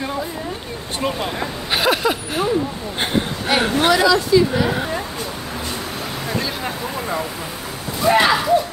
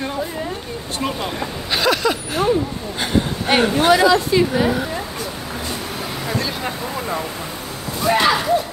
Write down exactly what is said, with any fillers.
Snop aan, hè? Hey, we worden al stieven. Hij wil graag doorlopen.